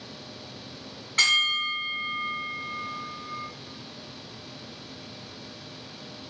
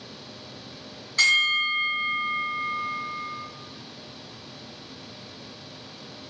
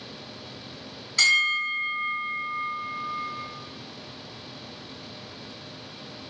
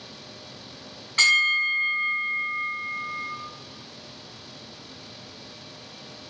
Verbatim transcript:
(no speech)